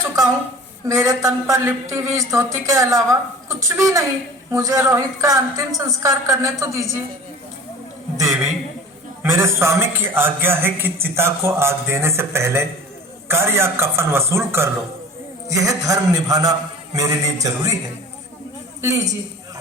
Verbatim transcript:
चुका हूँ। मेरे तन पर लिपटी हुई इस धोती के अलावा कुछ भी नहीं। मुझे रोहित का अंतिम संस्कार करने तो दीजिए। देवी, मेरे स्वामी की आज्ञा है कि चिता को आग देने से पहले कर या कफन वसूल कर लो। यह धर्म निभाना मेरे लिए जरूरी है। लीजिए।